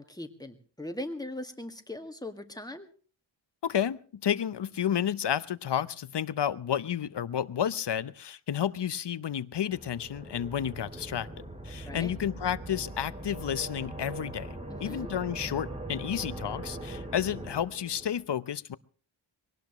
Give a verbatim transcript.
keep improving their listening skills over time? Okay, taking a few minutes after talks to think about what you or what was said can help you see when you paid attention and when you got distracted. And you Right? can practice active listening every day, even Mm-hmm. during short and easy talks, as it helps you stay focused